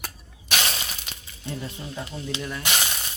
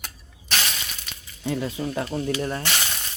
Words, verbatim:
हे लसूण टाकून दिलेलं आहे.